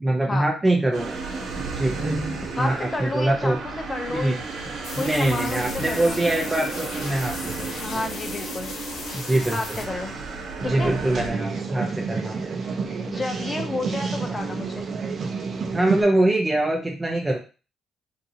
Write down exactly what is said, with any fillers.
मतलब हाँ। हाथ नहीं करो। ठीक है, हाथ से कर लो या चाकू से कर लो। नहीं नहीं नहीं, आपने बोल दिया एक बार तो फिर मैं हाथ से करूँ। हाँ जी बिल्कुल, जी बिल्कुल, हाथ से कर लो। जी बिल्कुल, मैंने हाथ से करना। जब ये हो जाए तो बताना मुझे। हाँ मतलब हो ही गया, और कितना ही करूँ।